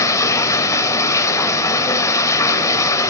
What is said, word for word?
(no speech)